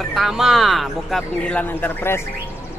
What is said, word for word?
Pertama buka panggilan Enterprise